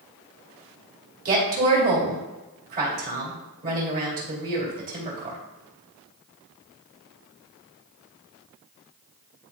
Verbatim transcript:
"Get toward home," cried Tom, running around to the rear of the timber car.